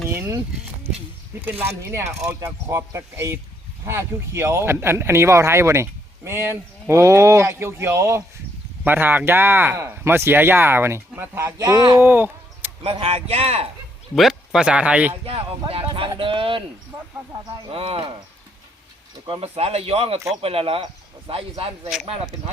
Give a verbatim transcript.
หินที่เป็นลานหินเนี่ยออกจากขอบตะไคร้ผ้าเขียวอันอันอันนี้ว่าวไทยบ่นี่แมนโอ้ยาเขียวเขียวมาถากหญ้ามาเสียหญ้าบ่นี่มาถากหญ้ามาถากหญ้าเบิดภาษาไทยถากหญ้าออกจากทางเดินเบิดภาษาไทยอ่าแต่ก่อนภาษาระยองก็ตกไปแล้วล่ะภาษาอีสานแสกมากเราเป็น